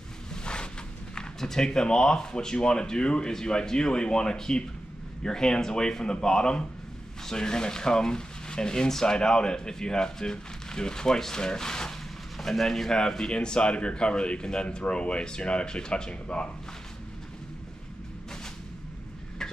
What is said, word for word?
To take them off, what you want to do is you ideally want to keep your hands away from the bottom. So you're going to come and inside out it if you have to. Do it twice there. And then you have the inside of your cover that you can then throw away, so you're not actually touching the bottom.